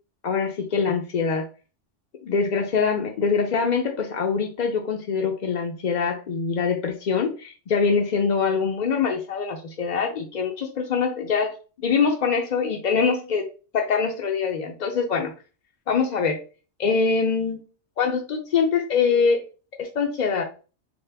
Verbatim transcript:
ahora sí que la ansiedad. Desgraciadame desgraciadamente, pues, ahorita yo considero que la ansiedad y la depresión ya viene siendo algo muy normalizado en la sociedad y que muchas personas ya vivimos con eso y tenemos que sacar nuestro día a día. Entonces, bueno, vamos a ver, em, cuando tú sientes, eh, esta ansiedad,